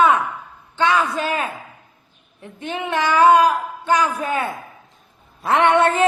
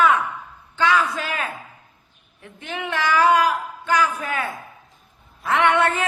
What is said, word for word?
কাছে দিন কাছে ভালো লাগে।